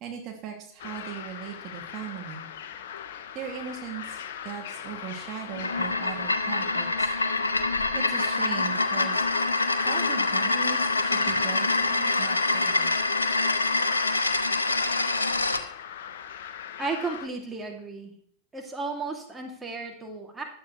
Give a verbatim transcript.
and it affects how they relate to the family. Their innocence gets overshadowed by adult conflicts. It's a shame because childhood memories should be judged, not graded. I completely agree. It's almost unfair to